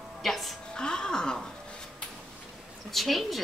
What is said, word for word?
Yes. Ah. It changes.